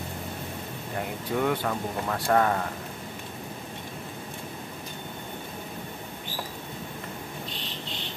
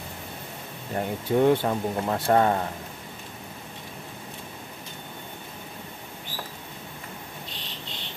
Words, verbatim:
Yang hijau sambung ke masa.